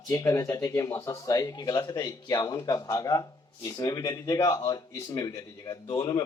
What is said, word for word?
check करना चाहते हैं कि मसल सही है कि गलत है, तो इक्यावन का भागा इसमें भी दे दीजिएगा और इसमें भी दे दीजिएगा, दोनों में